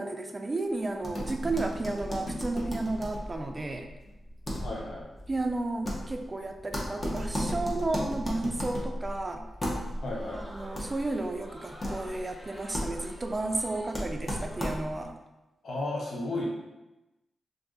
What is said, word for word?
あれですかね、家にあの実家にはピアノが普通のピアノがあったので、はいはい、ピアノ結構やったりとか、あと合唱の伴奏とか、はいはい、あのそういうのをよく学校でやってましたね。ずっと伴奏係でした、ピアノは。ああ、すごい。